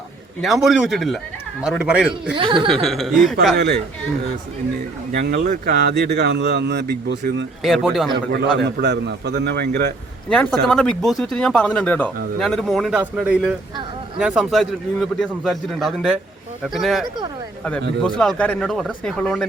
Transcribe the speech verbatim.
ഞാൻ പോലും ചോദിച്ചിട്ടില്ല, മറുപടി പറയരുത്. ഈ പറഞ്ഞ പോലെ ഞങ്ങള് ആദ്യമായിട്ട് കാണുന്നത് അന്ന് ബിഗ് ബോസിൽ നിന്ന് എയർപോർട്ടിൽ വന്നപ്പോഴായിരുന്നു. അപ്പൊ തന്നെ ഭയങ്കര ഞാൻ സത്യം പറഞ്ഞ ബിഗ് ബോസ് വെച്ചിട്ട് ഞാൻ പറഞ്ഞിട്ടുണ്ട് കേട്ടോ. ഞാനൊരു മോർണിംഗ് ടാസ്കിനിടയിൽ ഞാൻ സംസാരിച്ചിട്ടുണ്ട്, ഇതിനെ പറ്റി ഞാൻ സംസാരിച്ചിട്ടുണ്ട്. അതിന്റെ പിന്നെ അതെ ബിഗ് ബോസിലെ ആൾക്കാർ എന്നോട് വളരെ സ്നേഹമുള്ളതുകൊണ്ട്